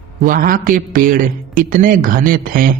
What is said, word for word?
वहाँ के पेड़ इतने घने थे